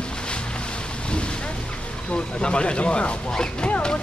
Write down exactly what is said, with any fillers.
就咱把这잡아好不好？没有我。